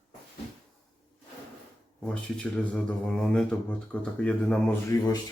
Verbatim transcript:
Właściciel jest zadowolony, to była tylko taka jedyna możliwość